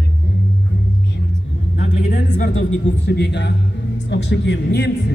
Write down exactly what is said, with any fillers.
Nagle jeden z wartowników przybiega z okrzykiem: Niemcy!